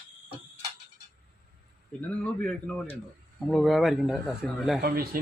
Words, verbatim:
പിന്നെ നിങ്ങൾ ഉപയോഗിക്കുന്ന പോലെയുണ്ടോ? നമ്മൾ ഉപയോഗമായിരിക്കണ്ട അല്ലേ?